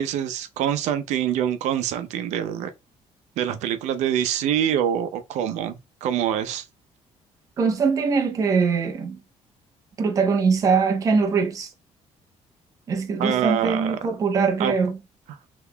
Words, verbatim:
Dices Constantine, John Constantine, de, de las películas de D C o, o cómo, cómo es. Constantine, el que protagoniza Keanu Reeves. Es que es bastante Ah, popular, ah, creo.